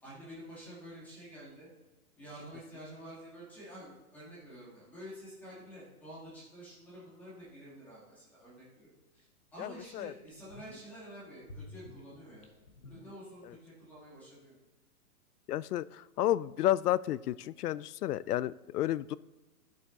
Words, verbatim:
Anne benim başıma böyle bir şey geldi. Bir yardıma ihtiyacım var diye böyle bir şey. Abi örnek veriyorum yani. Böyle ses kaydı bile doğal açıklara şunlara bunlara bile girebilir abi mesela. Örnek veriyorum. Ama yani işte evet. insanlar her şeyden önemli. Kötüye kullanıyor yani. Böyle ne olsun evet. kötüye kullanmaya başlıyor. Ya işte ama biraz daha tehlikeli. Çünkü yani düşünsene yani öyle bir